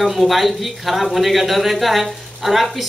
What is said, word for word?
mobile भी खराब होने का डर रहता है और आप किसी